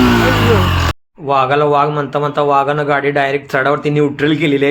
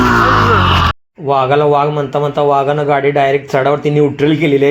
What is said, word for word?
वाघाला वाघ म्हणता म्हणता वाघानं गाडी डायरेक्ट चढावरती न्यूट्रल केलेली आहे.